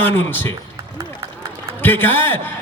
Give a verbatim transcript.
कानून से, ठीक है।